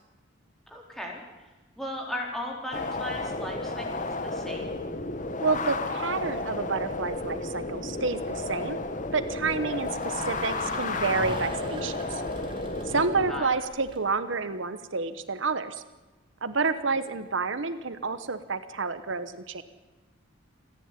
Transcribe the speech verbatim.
Okay. Well, are all butterflies' life cycles the same? Well, the pattern of a butterfly's life cycle stays the same, but timing and specifics can vary by species. Some Got it. butterflies take longer in one stage than others. A butterfly's environment can also affect how it grows and changes.